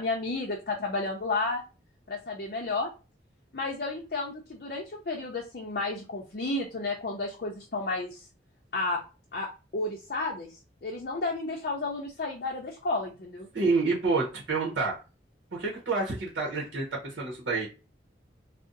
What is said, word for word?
minha amiga que tá trabalhando lá pra saber melhor. Mas eu entendo que durante um período, assim, mais de conflito, né, quando as coisas estão mais a, a, oriçadas, eles não devem deixar os alunos sair da área da escola, entendeu? Sim, e pô, te perguntar, por que que tu acha que ele tá, que ele tá pensando nisso daí?